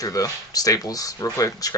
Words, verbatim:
through the staples real quick.